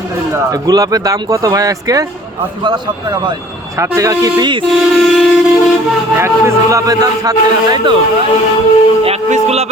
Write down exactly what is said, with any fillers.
গোলাপের দাম কত ভাই আজকে? সাত টাকা ভাই। সাত টাকা কি পিস? এক পিস গোলাপের দাম সাত টাকা, তাই তো? এক পিস গোলাপ